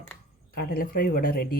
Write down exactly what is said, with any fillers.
കടല ഫ്രൈ ഇവിടെ റെഡി.